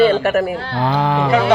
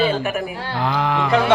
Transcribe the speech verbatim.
వెనకటని